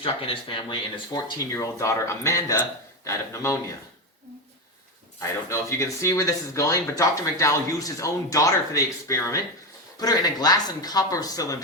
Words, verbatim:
struck in his family, and his fourteen-year-old daughter, Amanda, died of pneumonia. I don't know if you can see where this is going, but Doctor McDowell used his own daughter for the experiment, put her in a glass and copper cylinder